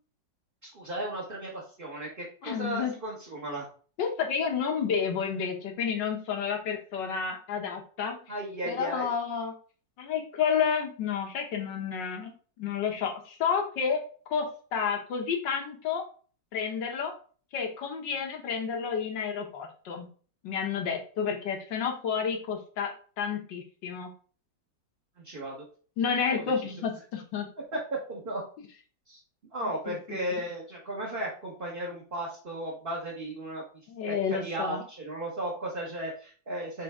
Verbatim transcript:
Scusa, è un'altra mia passione. Che cosa si consuma là? Penso che io non bevo invece, quindi non sono la persona adatta, Ai ai ai. però alcol, no, sai che non, non lo so. So che costa così tanto prenderlo che conviene prenderlo in aeroporto, mi hanno detto, perché se no fuori costa tantissimo. Non ci vado. Non è il Ho tuo deciso. posto. No. No, Sì, sì, sì. perché cioè, come fai a accompagnare un pasto a base di una Eh, bistecca lo di so. alce? Non lo so cosa c'è, eh,